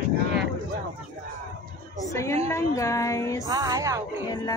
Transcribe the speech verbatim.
Yeah. So, yun lang guys. Yun lang.